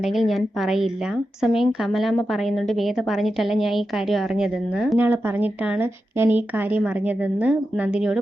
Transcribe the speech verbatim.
ഉണ്ടെങ്കിൽ ഞാൻ പറയില്ല. സമയം കമലാമ്മ പറയുന്നുണ്ട് വേദ പറഞ്ഞിട്ടല്ല ഞാൻ ഈ കാര്യം അറിഞ്ഞതെന്ന്, ഇന്നാള് പറഞ്ഞിട്ടാണ് ഞാൻ ഈ കാര്യം അറിഞ്ഞതെന്ന് നന്ദിനിയോട്